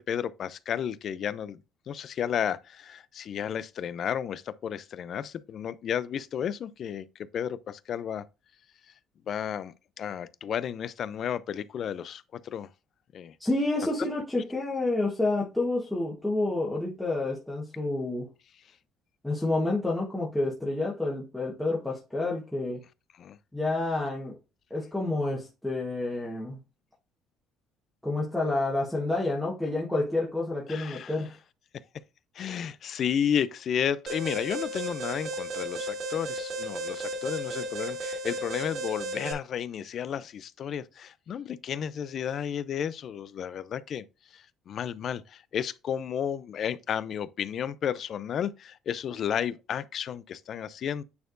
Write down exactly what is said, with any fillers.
Pedro Pascal, que ya no, no sé si ya la, si ya la estrenaron o está por estrenarse, pero no, ¿ya has visto eso? Que, que Pedro Pascal va, va a actuar en esta nueva película de los cuatro eh, Sí, eso sí lo fantásticos. chequé, o sea, tuvo su, tuvo, ahorita está en su, en su momento, ¿no? Como que de estrellato, el, el Pedro Pascal, que Ujú. ya en- es como este, como está la, la Zendaya, ¿no? Que ya en cualquier cosa la quieren meter. Sí, es cierto. Y mira, yo no tengo nada en contra de los actores. No, los actores no es el problema. El problema es volver a reiniciar las historias. No, hombre, ¿qué necesidad hay de eso? Pues, la verdad que mal, mal. Es como, en- a mi opinión personal, esos live action que están haciendo.